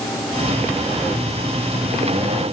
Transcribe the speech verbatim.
(no speech)